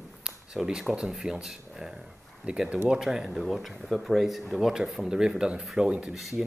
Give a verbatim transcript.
So these cotton fields, uh, they get the water, and the water evaporates. The water from the river doesn't flow into the sea